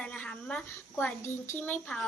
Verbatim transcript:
นะคะมากกว่าดินที่ไม่เผา